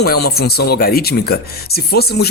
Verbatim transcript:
não é uma função logarítmica? Se fôssemos